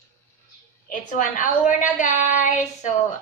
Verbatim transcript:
It's one hour na, guys. So,